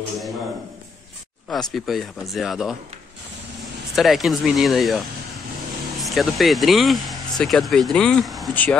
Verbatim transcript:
Olha as pipas aí, rapaziada, ó. Os trequinhos dos meninos aí, ó. Isso aqui é do Pedrinho, isso aqui é do Pedrinho, do Thiago.